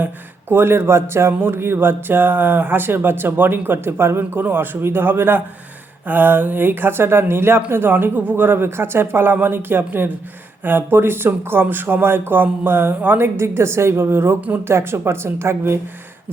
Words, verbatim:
কোয়েলের বাচ্চা, মুরগির বাচ্চা, হাঁসের বাচ্চা বোর্ডিং করতে পারবেন, কোনো অসুবিধা হবে না। এই খাঁচাটা নিলে আপনাদের অনেক উপকার হবে। খাঁচায় পালা মানে কি আপনার পরিশ্রম কম, সময় কম, অনেক দিক দিয়ে সেইভাবে রোগমুক্ত একশো পার্সেন্ট থাকবে।